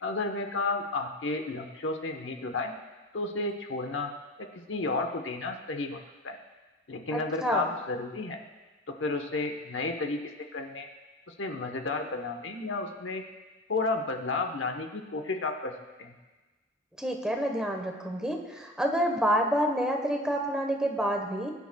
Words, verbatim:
अगर वह काम आपके लक्ष्यों से नहीं जुड़ा है, तो उसे छोड़ना या किसी और को देना सही हो सकता है। लेकिन अगर अच्छा। काम ज़रूरी है, तो फिर उसे नए तरीके से करने, उसे मज़ेदार बनाने या उसमें थोड़ा बदलाव लाने की कोशिश आप कर सकते हैं। ठीक है, मैं ध्यान रखूंगी। अगर बार बार नया तरीका अपनाने के बाद भी